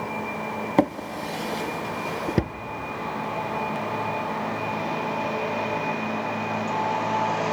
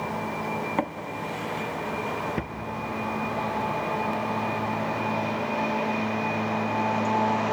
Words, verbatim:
(no speech)